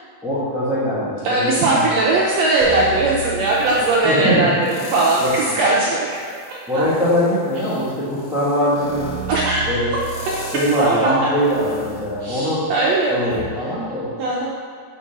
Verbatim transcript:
Oh, gaza geldim. Öyle misafirleri hep sen evlendiriyorsun ya. Biraz da ben evlendireyim falan. Ya, Kıskançlık. oraya kadar gitmedi ama işte Kurtlar Vadisi'nin e, şey var, Mahmut Bey var mesela. Onun Öyle mi? torunuyum falan da. Hı hı.